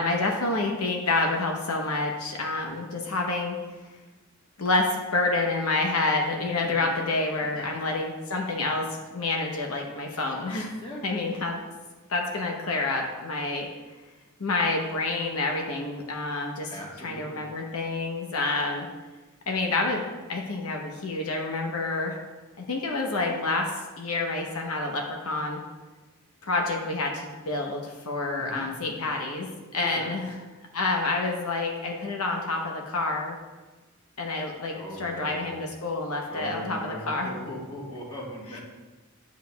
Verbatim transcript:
I definitely think that would help so much, um, just having less burden in my head, you know, throughout the day where I'm letting something else manage it, like my phone. I mean, that's, that's gonna clear up my, my brain, everything, um, just Absolutely. trying to remember things. Um, I mean, that would, I think that would be huge. I remember, I think it was like last year, my son had a leprechaun project we had to build for um, Saint Patty's, and um, I was like, I put it on top of the car, and I like started driving him to school and left it on top of the car.